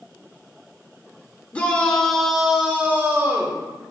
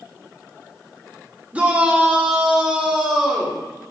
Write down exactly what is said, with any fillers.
Gol!